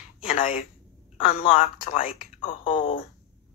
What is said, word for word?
and I've unlocked like a whole